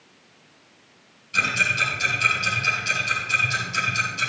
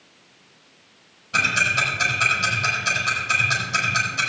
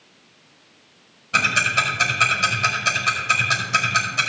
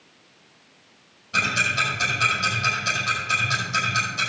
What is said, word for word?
(no speech)